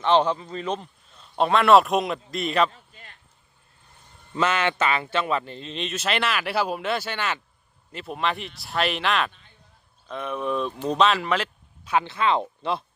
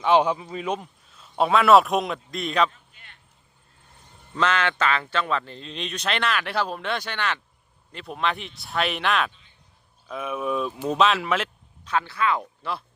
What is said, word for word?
เอาครับมีลมออกมานอกทงก็ดีครับมาต่างจังหวัดนี่นี่อยู่ชัยนาทนะครับผมเด้อชัยนาทนี่ผมมาที่ชัยนาทเอ่อหมู่บ้านเมล็ดพันธุ์ข้าวเนาะ